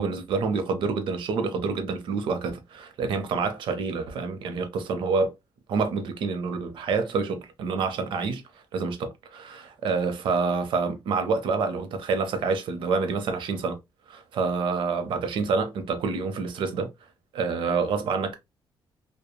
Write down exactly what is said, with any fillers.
بالنسبه لهم بيقدروا جدا الشغل، بيقدروا جدا الفلوس وهكذا، لان هي مجتمعات شغيله، فاهم يعني. هي القصه ان هو هم مدركين انه الحياه تساوي شغل، ان انا عشان اعيش لازم اشتغل. آه، ف... فمع الوقت بقى بقى لو انت تخيل نفسك عايش في الدوامه دي مثلا عشرين سنه، فبعد عشرين سنه انت كل يوم في الاسترس ده، آه، غصب عنك